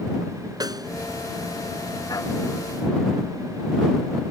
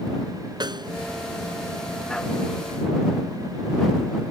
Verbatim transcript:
(no speech)